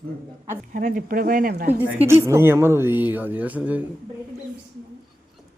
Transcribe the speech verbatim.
అది ఇప్పుడే పోయినా